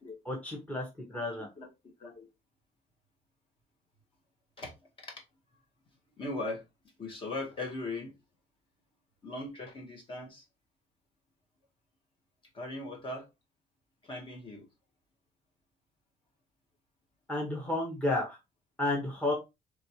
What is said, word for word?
or cheap plastic rather. Meanwhile, we survived heavy rain, long trekking distance, carrying water, climbing hills. And hunger and hot